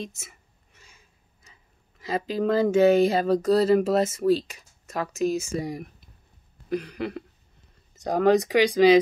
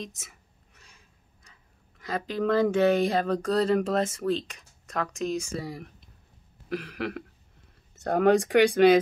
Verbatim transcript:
Happy Monday. Have a good and blessed week. Talk to you soon. It's almost Christmas.